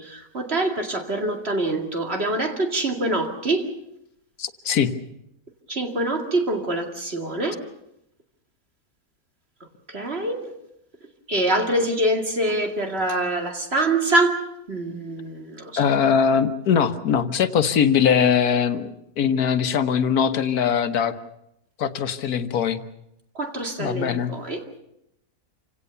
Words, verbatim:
Hotel, perciò pernottamento. Abbiamo detto cinque notti, Sì, cinque notti con colazione, ok. E altre esigenze per eh, la stanza? Mm, non lo so. Eh, no, no, se è possibile in, diciamo, in un hotel da quattro stelle in poi, quattro va stelle in bene? poi.